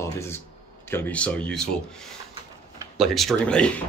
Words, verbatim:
Oh, this is going to be so useful, like extremely.